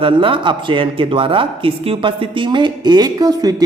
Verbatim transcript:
ना अपचयन के द्वारा किसकी उपस्थिति में, एक स्वीट